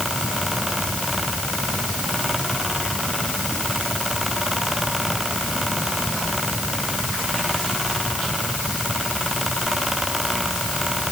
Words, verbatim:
(no speech)